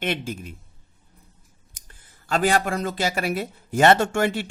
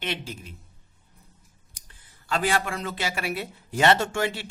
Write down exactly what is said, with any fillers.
Eight degree. अब यहाँ पर हम लोग क्या करेंगे, या तो ट्वेंटी